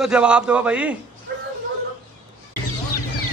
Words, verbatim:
तो जवाब दो भाई।